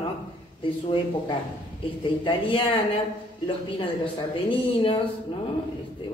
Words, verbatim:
¿no? De su época este, italiana, los pinos de los Apeninos, ¿no? Este,